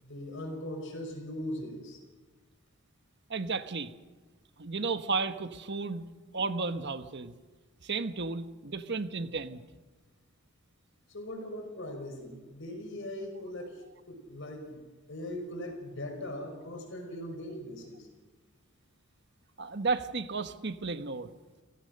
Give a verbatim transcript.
The unconscious uses. Exactly. You know, fire cooks food or burns houses. Same tool, different intent. So what about privacy? Daily A I collects like A I collect data constantly on daily basis. Uh, that's the cost people ignore.